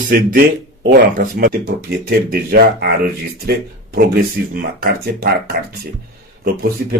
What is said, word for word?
céder au remplacement des propriétaires déjà enregistrés progressivement, quartier par quartier. Le processus peut